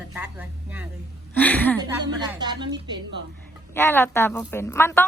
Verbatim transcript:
ตัดไว้ยากเลยตัดไม่ได้ตัดมันมีเป็นบ่ย่าเราตัดบ่เป็นมันต้อง